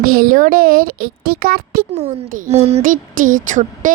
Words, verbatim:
ভেলোরের একটি কার্তিক মন্দির। মন্দিরটি ছোট্ট